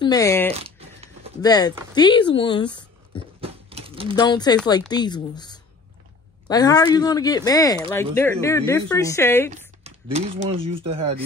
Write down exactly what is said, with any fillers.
mad that these ones don't taste like these ones. Like, how are you gonna get mad? Like, they're they're different shades. These ones used to have